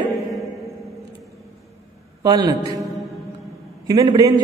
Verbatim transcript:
Walnut. Human brain